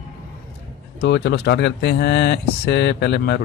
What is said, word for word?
तो चलो स्टार्ट करते हैं। इससे पहले मैं